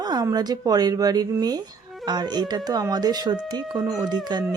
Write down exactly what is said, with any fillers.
আমরা যে পরের বাড়ির মেয়ে, আর এটা তো আমাদের সত্যি কোনো অধিকার নেই।